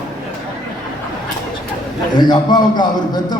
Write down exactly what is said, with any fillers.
எங்க அப்பாவுக்கு அவர் பெத்த